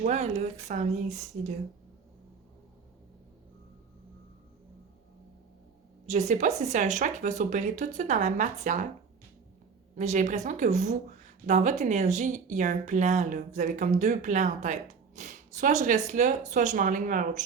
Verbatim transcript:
joie là, qui s'en vient ici. Là. Je sais pas si c'est un choix qui va s'opérer tout de suite dans la matière, mais j'ai l'impression que vous, dans votre énergie, il y a un plan. Là. Vous avez comme deux plans en tête. Soit je reste là, soit je m'enligne vers autre chose.